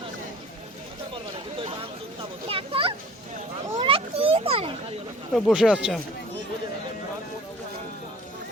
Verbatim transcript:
বসে আছে।